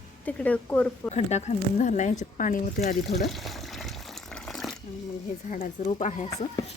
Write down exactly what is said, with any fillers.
तिकडे कोरफड खड्डा खांदून झाला, ह्याच्यात पाणी होतं आधी थोडं. मग हे झाडाचं रोप आहे असं